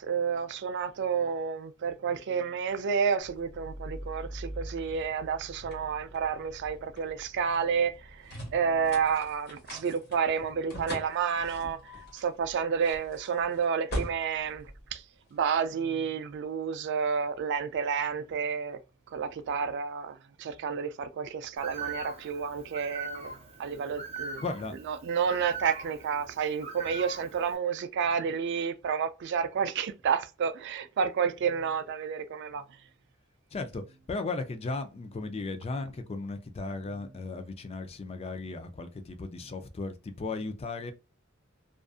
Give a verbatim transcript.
Eh, ho suonato per qualche mese, ho seguito un po' di corsi così e adesso sono a impararmi, sai, proprio le scale, eh, a sviluppare mobilità nella mano. Sto facendo le- suonando le prime basi, il blues, eh, lente lente, con la chitarra, cercando di fare qualche scala in maniera più anche a livello Guarda, mm, no- non tecnica, sai, come io sento la musica, di lì provo a pigiare qualche tasto, far qualche nota, vedere come va. certo, però guarda che già, mh, come dire, già anche con una chitarra eh, avvicinarsi magari a qualche tipo di software ti può aiutare